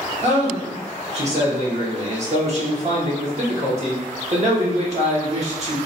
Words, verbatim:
"Oh," she said lingeringly, as though she were finding with difficulty the note in which I wished to